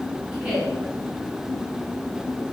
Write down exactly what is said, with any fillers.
Okay.